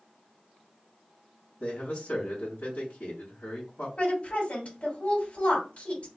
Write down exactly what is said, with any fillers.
They have asserted and vindicated her equality. For the present, the whole flock keeps